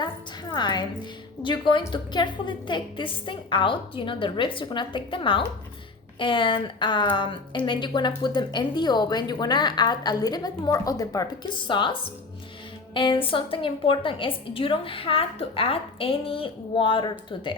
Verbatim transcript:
that time, you're going to carefully take this thing out, you know, the ribs, you're gonna take them out. And um, and then you're gonna put them in the oven. You're gonna add a little bit more of the barbecue sauce. And something important is you don't have to add any water to this.